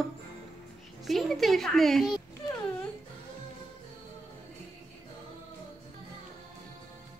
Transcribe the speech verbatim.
Pili Defne.